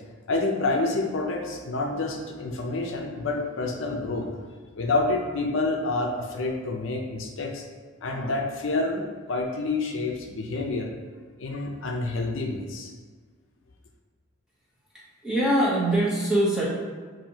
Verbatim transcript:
I think privacy protects not just information but personal growth. Without it, people are afraid to make mistakes, and that fear quietly shapes behavior in unhealthy ways. Yeah, that's so sad.